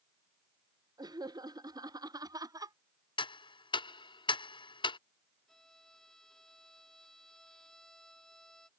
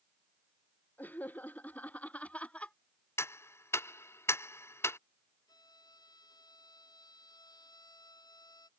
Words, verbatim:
(no speech)